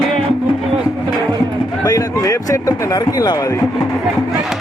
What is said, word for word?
నాకు web set ఉంటే నరికిలా అది